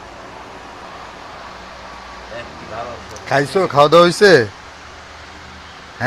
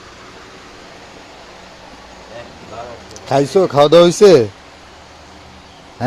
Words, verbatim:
খাইছো? খাওয়া দাওয়া হয়েছে?